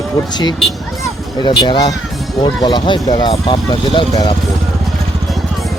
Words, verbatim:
করছি। এটা বেড়া পোর্ট বলা হয়, বেড়া পাবনা জেলার বেড়া পোর্ট।